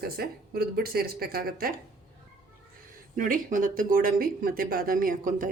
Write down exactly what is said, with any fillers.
ಕಸೆ ಹುರಿದ್ಬಿಟ್ಟು ಸೇರಿಸ್ಬೇಕಾಗತ್ತೆ. ನೋಡಿ, ಒಂದು ಹತ್ತು ಗೋಡಂಬಿ ಮತ್ತು ಬಾದಾಮಿ ಹಾಕ್ಕೊತಾ